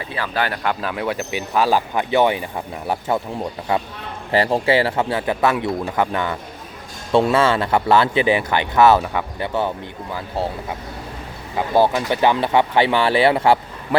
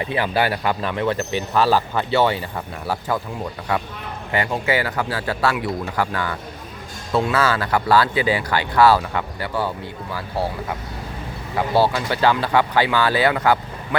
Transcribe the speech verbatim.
ที่อ่ำได้นะครับนะไม่ว่าจะเป็นพระหลักพระย่อยนะครับนะรับเช่าทั้งหมดนะครับแผงของแกนะครับนะจะตั้งอยู่นะครับนะตรงหน้านะครับร้านเจ๊แดงขายข้าวนะครับแล้วก็มีกุมารทองนะครับครับบอกกันประจำนะครับใครมาแล้วนะครับ